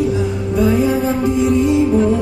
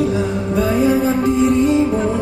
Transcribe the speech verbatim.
bayangan dirimu.